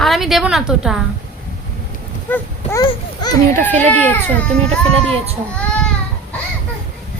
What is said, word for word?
আর আমি দেব না তোটা, তুমি ওটা ফেলে দিয়েছো, তুমি ওটা ফেলে দিয়েছো।